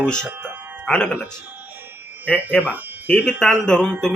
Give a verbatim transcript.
होऊ शकतात. आलं का लक्षात? हे बा हे बी ताल धरून तुम्ही